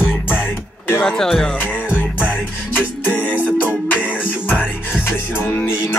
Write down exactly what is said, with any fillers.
What I tell y'all? Just dance, throw bands, your body. Said she don't need no